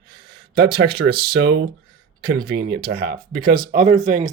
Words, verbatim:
That texture is so convenient to have, because other things